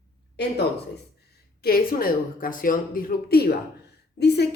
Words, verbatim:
Entonces, ¿qué es una educación disruptiva? Dice